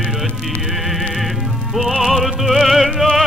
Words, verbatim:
Porte